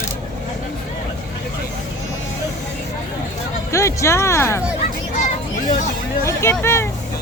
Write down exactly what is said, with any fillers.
Good job. Look at this.